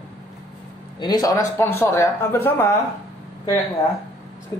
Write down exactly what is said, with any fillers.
Ini soalnya sponsor ya. Hampir sama kayaknya.